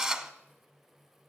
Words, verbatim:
(no speech)